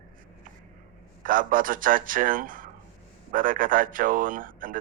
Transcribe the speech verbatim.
ከአባቶቻችን በረከታቸውን